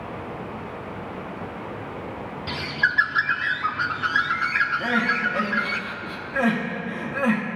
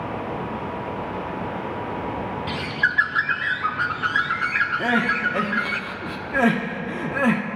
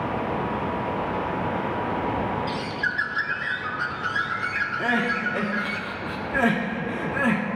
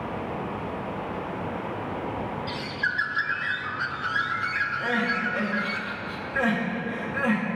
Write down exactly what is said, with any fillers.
(no speech)